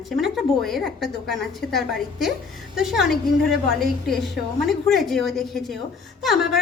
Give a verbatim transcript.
মানে একটা বইয়ের একটা দোকান আছে তার বাড়িতে। তো সে অনেকদিন ধরে বলে একটু এসো, মানে ঘুরে যেও, দেখে যেও। তো আমার